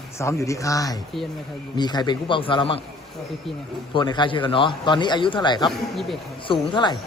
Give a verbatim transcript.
ซ้อมอยู่ที่ค่ายมีใครเป็นผู้ป้องซ้อมเราบ้างพี่ๆนะพวกในค่ายช่วยกันเนาะตอนนี้อายุเท่าไหร่ครับยี่สิบเอ็ดครับสูงเท่าไหร่